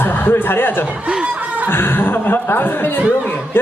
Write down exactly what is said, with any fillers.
노래 잘해야죠. 조용히 해.